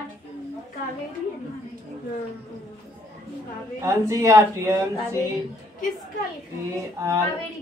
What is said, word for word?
N C R T M C किसका लिखा है?